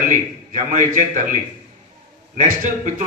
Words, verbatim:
తల్లి, జమ్మ ఇచ్చే తల్లి. నెక్స్ట్ పితృ